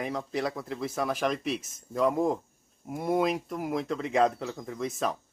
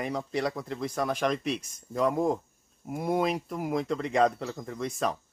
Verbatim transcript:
pela contribuição na chave Pix. Meu amor, muito, muito obrigado pela contribuição.